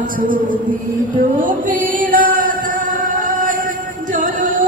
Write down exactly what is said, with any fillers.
ছবি ডুবে